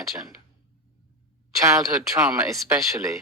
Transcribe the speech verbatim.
imagined. Childhood trauma especially